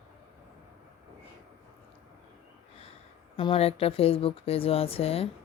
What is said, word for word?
আমার একটা ফেসবুক পেজও আছে।